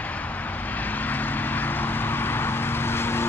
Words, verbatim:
(no speech)